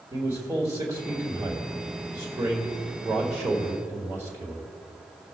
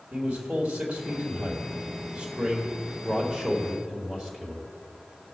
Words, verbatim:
He was full six feet in height, straight, broad-shouldered, and muscular.